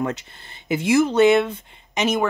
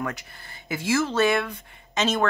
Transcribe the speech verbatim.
Which, if you live anywhere